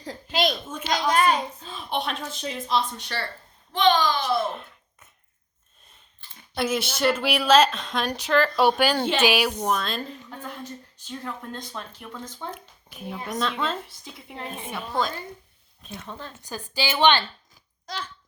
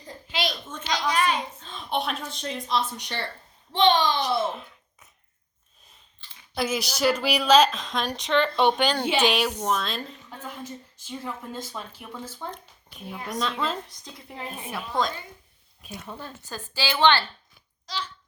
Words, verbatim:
Hey, look how hey awesome. Guys. Oh, Hunter wants to show you this awesome shirt. Whoa. Okay, should we let Hunter open yes. day one? That's a Hunter. So you're going to open this one. Can you open this one? Can you yeah. open so that one? Stick your finger in here and you pull it. Okay, hold on. It says day one.